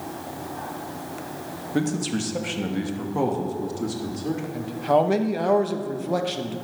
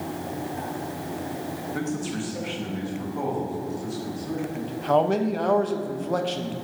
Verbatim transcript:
Vincent's reception of these proposals was disconcerting. How many hours of reflection